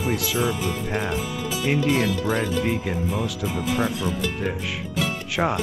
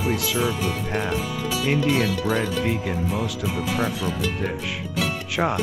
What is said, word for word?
typically served with pav, Indian bread vegan most of the preferable dish. Cha.